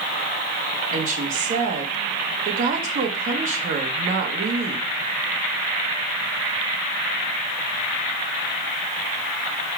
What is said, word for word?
And she said, "The gods will punish her, not we."